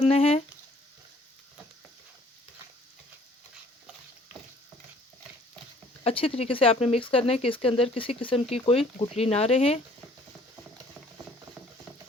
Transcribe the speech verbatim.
करना है। अच्छे तरीके से आपने मिक्स करना है कि इसके अंदर किसी किस्म की कोई गुठली ना रहे।